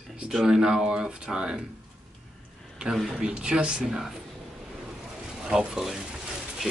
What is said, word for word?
Still an hour of time. That would be just enough. Hopefully.